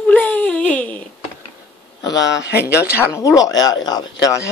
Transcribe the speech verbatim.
咧，係嘛？停咗產好耐啊！呢架呢架車。